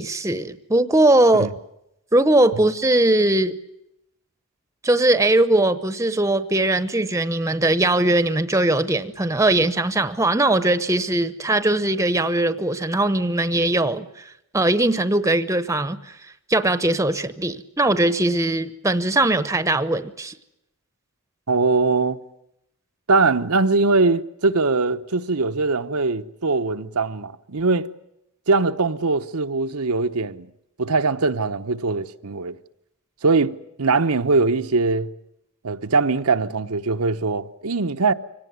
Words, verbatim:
是，不对，过如果不嗯是，就是诶，如果不是说别人拒绝你们的邀约，你们就有点可能恶言相向的话，那我觉得其实它就是一个邀约的过程，然后你们也有呃一定程度给予对方要不要接受的权利，那我觉得其实本质上没有太大问题。哦，当然，但是因为这个就是有些人会做文章嘛，因为这样的动作似乎是有一点不太像正常人会做的行为，所以难免会有一些呃比较敏感的同学就会说：“咦，你看。”